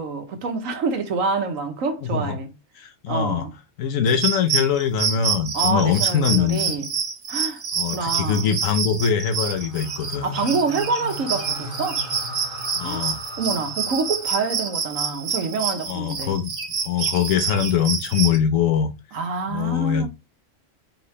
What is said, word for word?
어, 보통 사람들이 좋아하는 만큼 좋아해. 어, 어, 이제 내셔널 갤러리 가면 아, 정말 내셔널 엄청난 놈이야. 갤러리. 어, 특히 거기 그렇구나. 방고 후에 해바라기가 아, 있거든. 방금 해바라기가 거기 있어? 어, 어머나, 그럼 그거 꼭 봐야 되는 거잖아. 엄청 유명한 어, 작품인데. 거, 어, 거기에 사람들 엄청 몰리고, 어, 야, 아,